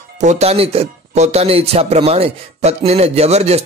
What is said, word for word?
પોતાની પોતાની ઈચ્છા પ્રમાણે પત્નીને જબરજસ્ત